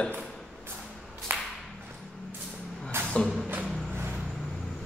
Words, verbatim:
Asem.